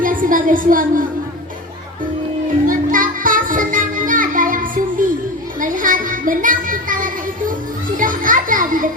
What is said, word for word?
Yang sebagai suami. Betapa senangnya Dayang Sumbi melihat benang pitalana itu sudah ada di dekat